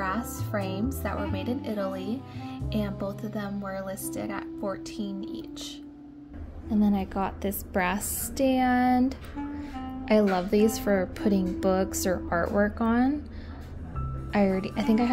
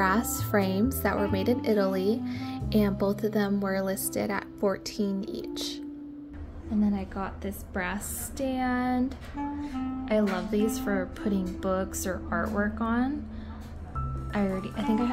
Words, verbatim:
brass frames that were made in Italy, and both of them were listed at fourteen dollars each. And then I got this brass stand. I love these for putting books or artwork on. I already, I think I have